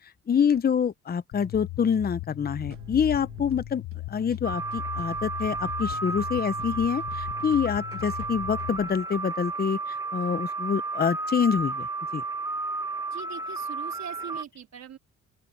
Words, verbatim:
ये जो आपका जो तुलना करना है, ये आपको मतलब अ, ये जो आपकी आदत है, आपकी शुरू से ऐसी ही है कि आप जैसे कि वक़्त बदलते-बदलते अ, उस वो अ, चेंज हुई है? जी। जी देखिए, शुरू से ऐसी नहीं थी, पर अब